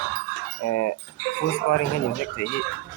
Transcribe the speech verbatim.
فوز بارين هني نكتة هي